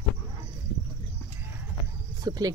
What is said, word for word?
सुखले